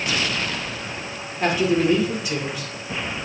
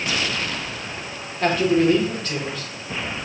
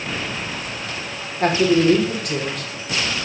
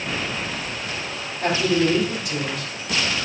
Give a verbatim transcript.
After the meeting with George,